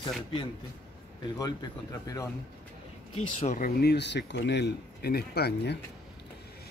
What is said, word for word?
se arrepiente del golpe contra Perón, quiso reunirse con él en España